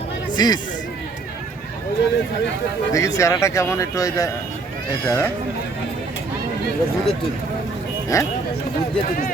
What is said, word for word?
cis দেখি চেহারাটা কেমন একটু এটা এটা হ্যাঁ দুধের দুধ হ্যাঁ দুধ দিয়ে